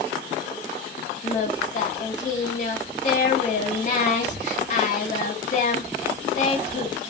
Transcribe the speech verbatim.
Look at them, Tina, they're really nice. I love them, they're cute.